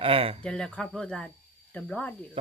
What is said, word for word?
Cho là khóc rồi ra tầm đó đi